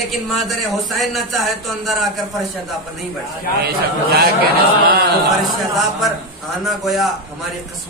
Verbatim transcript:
लेकिन मादर हुसैन न चाहे तो अंदर आकर फर्शदा पर नहीं बैठ सकते। फर्शदा पर आना गोया हमारी किस्मत